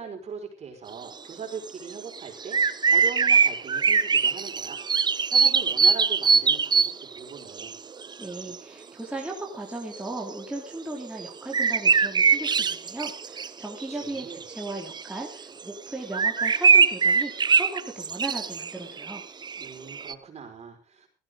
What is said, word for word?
하는 프로젝트에서 교사들끼리 협업할 때 어려움이나 갈등이 생기기도 하는 거야. 협업을 원활하게 만드는 방법도 궁금해. 네, 교사 협업 과정에서 의견 충돌이나 역할 분담의 어려움이 생길 수 있는데요. 정기협의회 주체와 역할, 목표의 명확한 사전 조정이 협업을 더 원활하게 만들어줘요. 음, 그렇구나.